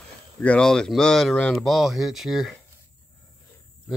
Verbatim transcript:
We got all this mud around the ball hitch here.